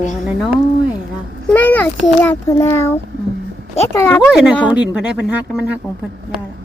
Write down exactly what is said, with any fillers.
น้อยๆนะแม่หน่อยขี้ยาพนาวเอ๊ะกระลับโอ้ยนั่นของดินเพิ่นได้เพิ่นฮักมันฮักของเพิ่นยา